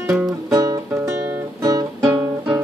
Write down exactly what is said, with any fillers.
(no speech)